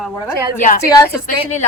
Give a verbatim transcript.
చేయాల్సి వస్తే